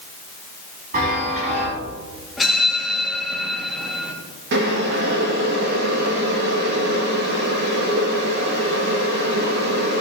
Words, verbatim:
(no speech)